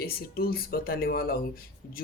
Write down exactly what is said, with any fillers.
ऐसे टूल्स बताने वाला हूँ जो